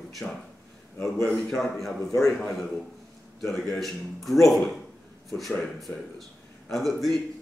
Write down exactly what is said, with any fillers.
with China, uh, where we currently have a very high-level delegation grovelling for trade and favours, and that the